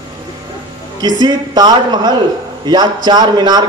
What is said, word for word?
किसी ताजमहल या चार मीनार